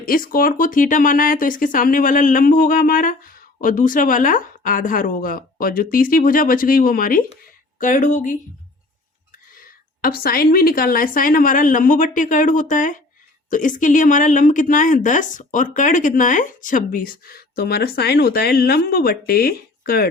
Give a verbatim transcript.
इस कोण को थीटा माना है तो इसके सामने वाला लंब होगा हमारा और दूसरा वाला आधार होगा, और जो तीसरी भुजा बच गई वो हमारी कर्ण होगी। अब साइन भी निकालना है। साइन हमारा लंब बट्टे कर्ण होता है, तो इसके लिए हमारा लंब कितना है दस और कर्ण कितना है छब्बीस। तो हमारा साइन होता है लंब बट्टे कर्ण।